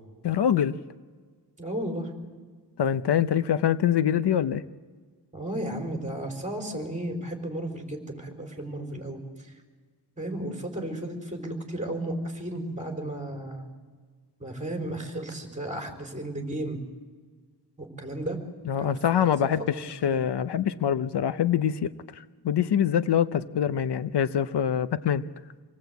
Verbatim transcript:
يا راجل. اه والله. طب انت انت ليك في الافلام اللي بتنزل جديده دي ولا ايه؟ اه يا عم، ده اصل اصلا ايه، بحب مارفل جدا، بحب افلام مارفل قوي. فاهم؟ والفتره اللي فاتت فضلوا كتير قوي موقفين بعد ما ما فاهم ما خلصت احداث اند جيم والكلام ده. اه انا كان في بصراحه ما كذا فتره. بحبش آه، ما بحبش مارفل بصراحه، بحب دي سي اكتر، ودي سي بالذات اللي هو بتاع سبايدر مان يعني آه، ف- باتمان.